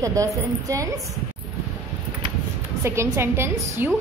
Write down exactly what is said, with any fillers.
The sentence, second sentence, you